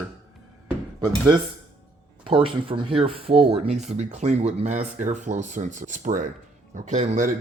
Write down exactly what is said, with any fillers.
But this portion from here forward needs to be cleaned with mass airflow sensor spray. Okay, and let it